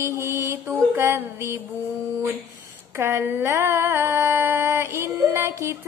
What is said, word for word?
تكذبون كلا إن كتاب